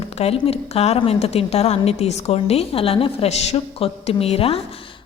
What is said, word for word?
మిరపకాయలు మీరు కారం ఎంత తింటారో అన్నీ తీసుకోండి. అలానే ఫ్రెష్ కొత్తిమీర,